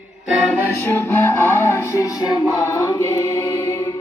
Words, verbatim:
तव शुभ आशीष मांगे।